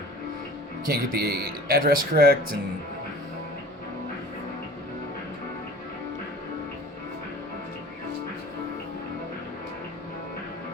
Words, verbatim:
can't get the address correct, and